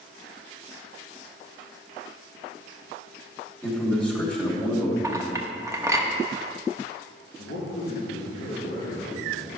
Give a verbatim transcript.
And from the description of one location,